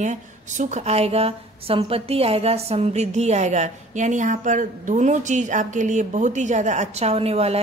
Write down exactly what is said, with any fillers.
सुख आएगा, संपत्ति आएगा, समृद्धि आएगा। यानी यहाँ पर दोनों चीज आपके लिए बहुत ही ज्यादा अच्छा होने वाला है।